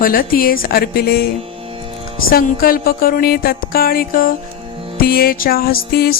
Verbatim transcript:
फलतियेस अर्पिले. संकल्प करुणे तत्काळिक तियेच्या हस्ती